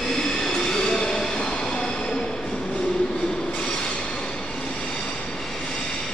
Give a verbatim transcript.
(no speech)